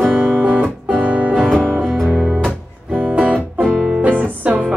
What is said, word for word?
This is so fun.